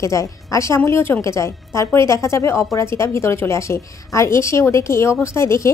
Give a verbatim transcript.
যায় আর শ্যামলীও চমকে যায়। তারপরে দেখা যাবে অপরাজিতা ভিতরে চলে আসে আর এসে ওদেরকে এই অবস্থায় দেখে